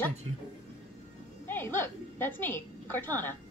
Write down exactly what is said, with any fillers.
Thank you. Hey, look, that's me, Cortana.